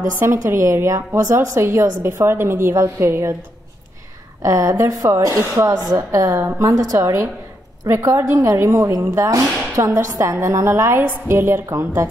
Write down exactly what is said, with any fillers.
The cemetery area was also used before the medieval period. Uh, therefore, it was uh, mandatory recording and removing them to understand and analyze earlier context.